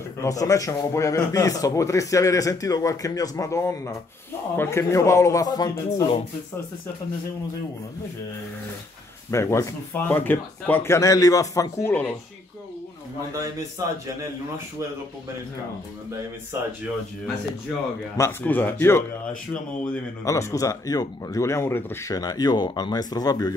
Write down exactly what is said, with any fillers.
Il nostro match non lo puoi aver visto, potresti avere sentito qualche mio Smadonna, no, qualche mio Paolo vaffanculo. Pensavo, pensavo stessi a prendere sei uno sei uno, invece... Beh, qualche, qualche, no, qualche Anelli vaffanculo. Mi mandavi messaggi, Anelli non asciugare troppo bene il campo, mi mandavi messaggi oggi. Ma se gioca. Ma sì, scusa, io... Gioca, asciugamo di meno. Allora scusa, io ricordiamo un retroscena, io al maestro Fabio...